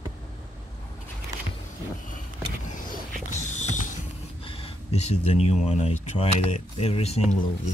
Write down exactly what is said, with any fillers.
This is the new one. I tried it every single week.